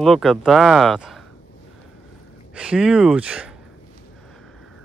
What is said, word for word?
Look at that. Huge.